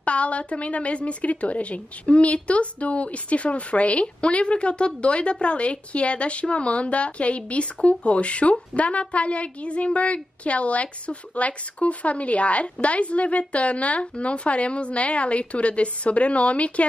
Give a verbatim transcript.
Pala, também da mesma escritora, gente. Mitos, do Stephen Fry. Um livro que eu tô doida pra ler, que é da Chimamanda, que é Hibisco Roxo. Da Natalia Ginzburg, que é Lexo, Léxico Familiar. Da Slevetana, não faremos, né, a leitura desse sobrenome, que é